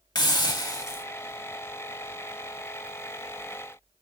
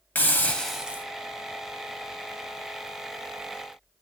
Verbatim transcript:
(no speech)